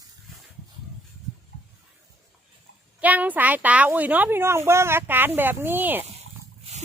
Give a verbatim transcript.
จังสายตาอุ้ยเนาะพี่น้องเบิ่งอาการแบบนี้